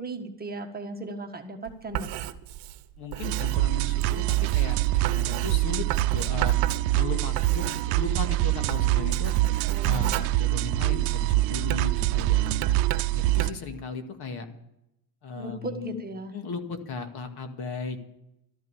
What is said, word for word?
Free gitu ya, apa yang sudah Kakak dapatkan gitu? Mungkin bukan kurang bersyukur tapi kayak aku sulit gitu, eee, melupakan lupa gitu kata sebenarnya itu, eee, jatuhnya hal yang bisa disyukuri gitu aja. Dan itu sih seringkali tuh kayak, Luput mmm, gitu ya? mhm, luput Kak, la abai